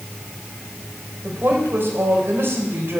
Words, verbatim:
The point was all innocently